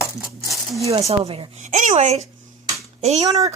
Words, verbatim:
U S elevator. Anyways, you want to